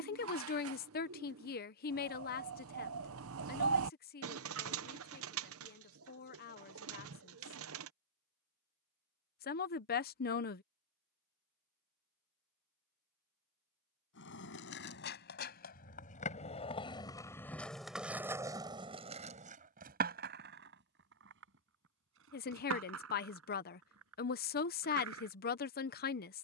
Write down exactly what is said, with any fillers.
I think it was during his thirteenth year he made a last attempt, and only succeeded in retaking at the end of four hours of absence. Some of the best known of his inheritance by his brother, and was so sad at his brother's unkindness